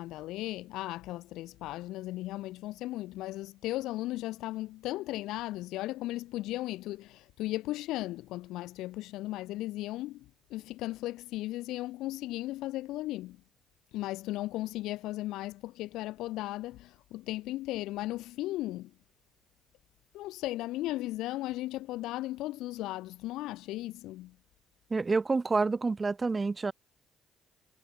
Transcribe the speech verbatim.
a ler, ah, aquelas três páginas, eles realmente vão ser muito, mas os teus alunos já estavam tão treinados, e olha como eles podiam ir, tu, tu ia puxando, quanto mais tu ia puxando, mais eles iam ficando flexíveis e iam conseguindo fazer aquilo ali. Mas tu não conseguia fazer mais porque tu era podada o tempo inteiro. Mas no fim, não sei, na minha visão, a gente é podado em todos os lados. Tu não acha isso? Eu, eu concordo completamente.